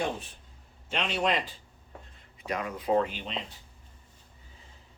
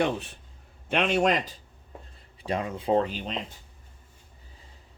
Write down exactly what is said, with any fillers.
goes. Down he went. Down to the floor he went.